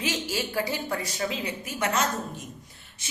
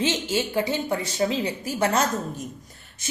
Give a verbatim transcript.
भी एक कठिन परिश्रमी व्यक्ति बना दूंगी।